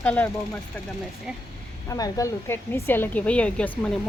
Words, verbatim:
Colour બહુ મસ્ત ગમે છે. અમારે ગલ્લું ઠેઠ નીચે લગી વયો ગયો છે. મને